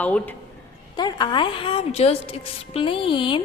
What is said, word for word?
out that I have just explained